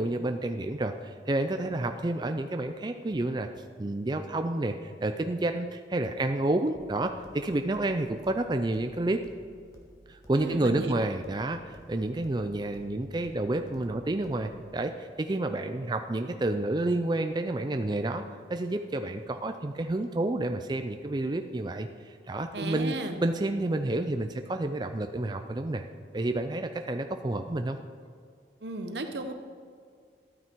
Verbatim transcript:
như bên trang điểm rồi thì bạn có thể là học thêm ở những cái mảng khác, ví dụ là ừm, giao thông nè, rồi kinh doanh hay là ăn uống. Đó, thì cái việc nấu ăn thì cũng có rất là nhiều những cái clip của những cái người nước ngoài đó, những cái người nhà những cái đầu bếp nổi tiếng nước ngoài. Đấy, thì khi mà bạn học những cái từ ngữ liên quan đến cái mảng ngành nghề đó, nó sẽ giúp cho bạn có thêm cái hứng thú để mà xem những cái video clip như vậy. Đó, thì mình À. mình xem thì mình hiểu thì mình sẽ có thêm cái động lực để mà học mà, đúng nè. Vậy thì bạn thấy là cách này nó có phù hợp với mình không? Ừm, nói chung